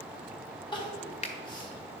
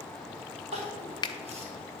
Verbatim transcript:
(no speech)